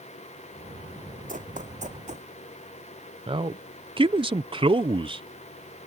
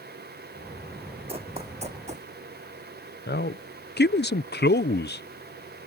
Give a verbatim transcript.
Now, give me some clothes.